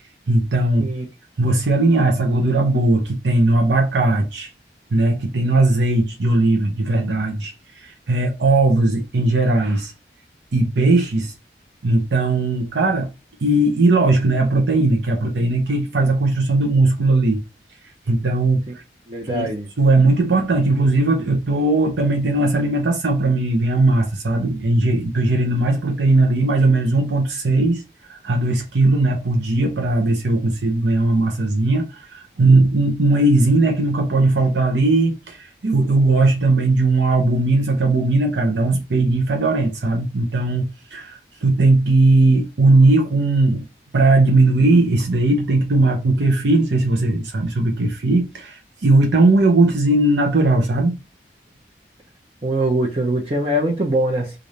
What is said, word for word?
Então, E, você alinhar essa gordura boa que tem no abacate, né, que tem no azeite de oliva de verdade, é, ovos em gerais e peixes, então, cara, e, e lógico, né, a proteína, que é a proteína que faz a construção do músculo ali. Então, sim, verdade. isso é muito importante. Inclusive, eu, eu tô também tendo essa alimentação para mim ganhar massa, sabe? Estou ingerindo mais proteína ali, mais ou menos um vírgula seis a dois quilos, né, por dia, para ver se eu consigo ganhar uma massazinha. Um, um, um wheyzinho, né, que nunca pode faltar ali. Eu, eu gosto também de uma albumina, só que a albumina, cara, dá uns peidinhos fedorentos, sabe? Então, tu tem que unir com, para diminuir esse daí, tu tem que tomar com kefir, não sei se você sabe sobre kefir, e ou então um iogurtezinho natural, sabe? O iogurte, o iogurte é é muito bom, né?